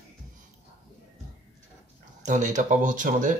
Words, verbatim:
তাহলে এটা পাবো হচ্ছে আমাদের